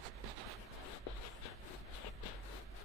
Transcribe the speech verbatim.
(no speech)